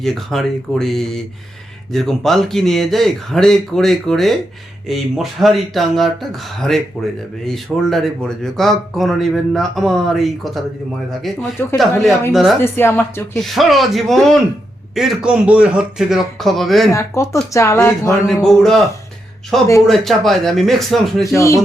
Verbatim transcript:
যে ঘাড়ে করে যেরকম পালকি নিয়ে যায় ঘাড়ে করে করে এই মশারি টাঙ্গাটা ঘাড়ে পড়ে যাবে, এই শোল্ডারে পড়ে যাবে। কখনো নেবেন না। আমার এই কথাটা যদি মনে থাকে তাহলে আপনারা সারা জীবন এরকম বউয়ের হাত থেকে রক্ষা পাবেন। কত চালাক এই ধরনের বউরা, সব বউরা চাপায় দেয়। আমি ম্যাক্সিমাম শুনেছি।